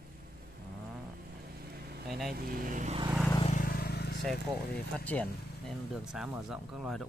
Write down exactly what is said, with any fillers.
Đó. Ngày nay thì xe cộ thì phát triển nên đường xá mở rộng, các loài động